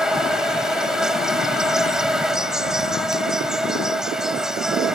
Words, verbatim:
(no speech)